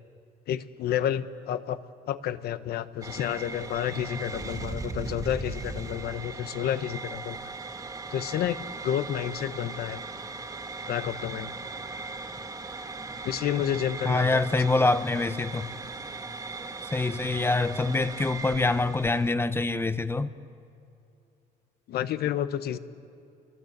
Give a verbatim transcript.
एक level up up up करते हैं अपने आप को। जैसे आज अगर बारह केजी का डंबल मारा तो कल चौदह केजी का डंबल मारे तो फिर सोलह केजी का डंबल मारे। तो इससे ना एक ग्रोथ माइंडसेट बनता है बैक ऑफ द माइंड, इसलिए मुझे जिम करना। हाँ यार सही बोला आपने। वैसे तो सही सही यार, तबीयत के ऊपर भी हमारे को ध्यान देना चाहिए वैसे तो। बाकी फिर वो तो चीज़